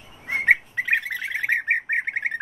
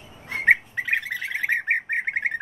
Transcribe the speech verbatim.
(no speech)